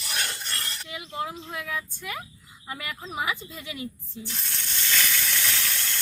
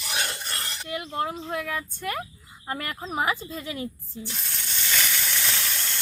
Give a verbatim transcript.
তেল গরম হয়ে গেছে, আমি এখন মাছ ভেজে নিচ্ছি।